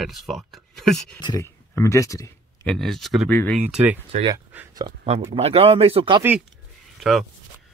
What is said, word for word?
as fuck. Today. I mean, just today. And it's gonna be raining today. So yeah. So my, my grandma made some coffee. So